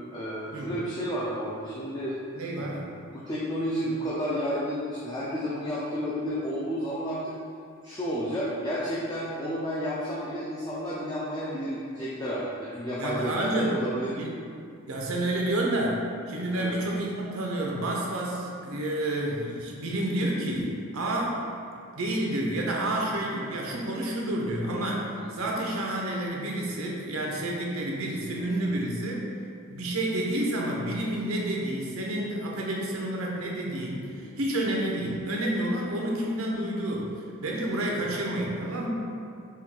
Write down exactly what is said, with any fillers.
Eee, şöyle bir şey var bu arada. Şimdi Neyi var? bu teknoloji bu kadar yaygın, işte, herkese bunu yaptırılabilir olduğu zaman artık şu olacak, gerçekten onu ben yapsam bile insanlar inanmayabilecekler artık. Yani çünkü yapay Ya zekâyla abi yapılabilir. i- ya sen öyle diyorsun da şimdi ben birçok insan tanıyorum. Bas bas e, bilim diyor ki A değildir ya da A şöyle ya şu konu şudur diyor ama zaten şahaneleri birisi yani sevdikleri birisi ünlü birisi bir şey dediği zaman bilimin ne dediği senin akademisyen olarak ne dediğin hiç önemli değil. Önemli olan onu kimden duyduğu. Bence burayı kaçırmayın, tamam mı?